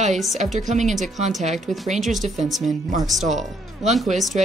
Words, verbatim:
ice after coming into contact with Rangers defenseman Marc Staal. Lundqvist